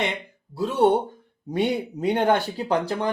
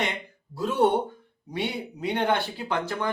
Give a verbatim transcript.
గురువు మీ మీనరాశికి పంచమా